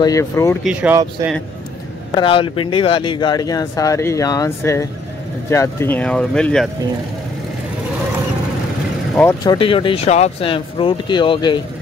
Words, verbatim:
तो ये फ्रूट की शॉप्स हैं। रावलपिंडी वाली गाड़ियाँ सारी यहाँ से जाती हैं और मिल जाती हैं। और छोटी छोटी शॉप्स हैं, फ्रूट की हो गई।